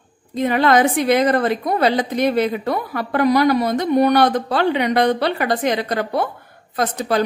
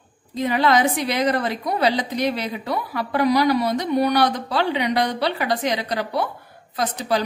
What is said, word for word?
இது நல்லா அரிசி வேகிற வரைக்கும் வெள்ளத்திலேயே வேகட்டும். அப்புறமா நம்ம வந்து மூணாவது பால், ரெண்டாவது பால், கடைசி இறக்குறப்போ ஃபர்ஸ்ட் பால்